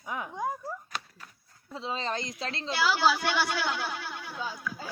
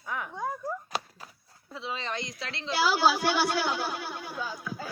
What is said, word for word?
Ah. Satu lagi, studying.